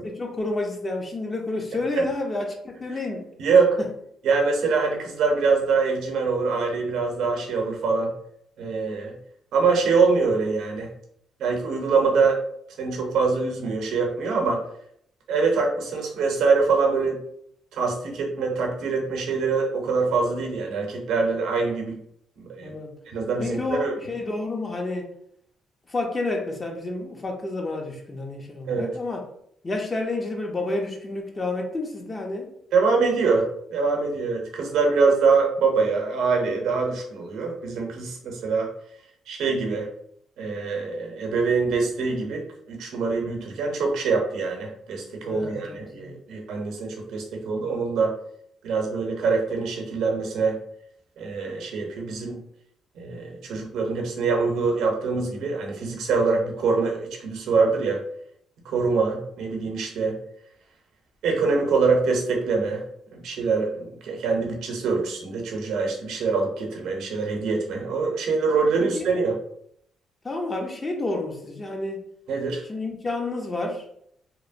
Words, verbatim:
Çok korumacısın yani. Şimdi bile konuş. Söyleyin abi. Açıkça söyleyin. Yok. Yani mesela hani kızlar biraz daha evcimen olur. Aile biraz daha şey olur falan. Ee, ama şey olmuyor öyle yani. Belki uygulamada seni çok fazla üzmüyor, şey yapmıyor ama evet haklısınız vesaire falan böyle tasdik etme, takdir etme şeyleri o kadar fazla değil yani. Erkeklerle de aynı gibi. Evet. En azından Peki bizimkiler o öyle. şey doğru mu? Hani ufakken evet mesela bizim ufak kız da bana düşkün hani şey olarak Evet. ama yaş ilerleyince de böyle babaya düşkünlük devam etti mi sizde hani? Devam ediyor. Devam ediyor evet. Kızlar biraz daha babaya, aileye daha düşkün oluyor. Bizim kız mesela şey gibi e, ebeveyn desteği gibi üç numarayı büyütürken çok şey yaptı yani. Destek oldu Evet yani. evet. E, Annesine çok destek oldu. Onun da biraz böyle karakterinin şekillenmesine e, şey yapıyor. Bizim e, çocukların hepsine ya- uygula- yaptığımız gibi hani fiziksel olarak bir koruma içgüdüsü vardır ya. Koruma, ne bileyim işte ekonomik olarak destekleme, bir şeyler kendi bütçesi ölçüsünde çocuğa işte bir şeyler alıp getirme, bir şeyler hediye etme. O şeyler rolleri Peki üstleniyor. tamam abi şey doğru mu sizce? Hani Nedir? şimdi imkanınız var.